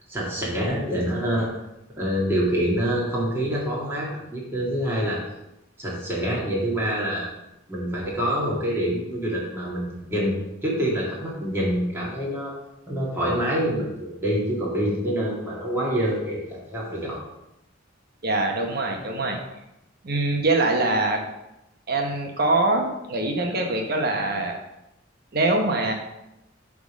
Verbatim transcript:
Sạch sẽ và nó, ờ, điều kiện nó không khí nó thoáng mát với cái thứ hai là sạch sẽ, vậy thứ ba là mình phải có một cái điểm du lịch mà mình nhìn trước tiên là ánh mắt mình nhìn cảm thấy nó nó thoải mái thì mình đi, chứ còn đi những cái nơi mà nó quá dơ thì lại sẽ không được chọn. Dạ đúng rồi, đúng rồi. Ừm, với lại là em có nghĩ đến cái việc đó là nếu mà